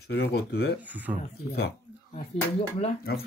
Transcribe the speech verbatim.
Çörek otu ve susam. Susam. Asiye yok mu lan?